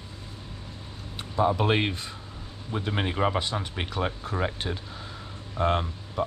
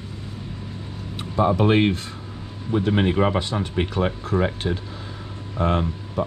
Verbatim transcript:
but I believe with the mini grab I stand to be corrected. Um, but